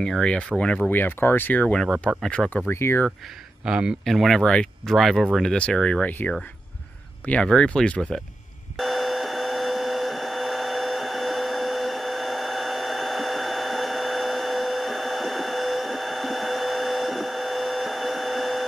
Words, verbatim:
area for whenever we have cars here, whenever I park my truck over here, um, and whenever I drive over into this area right here. But yeah, very pleased with it.